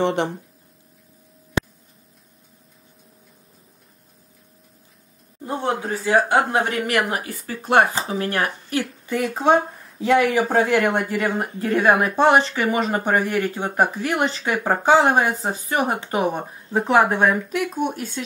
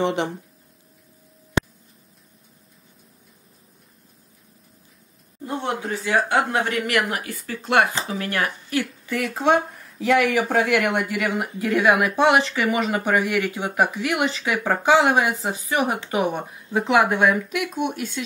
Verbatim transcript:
медом. Ну вот, друзья, одновременно испеклась у меня и тыква. Я ее проверила дерев... деревянной палочкой, можно проверить вот так вилочкой, прокалывается, все готово. Выкладываем тыкву и сейчас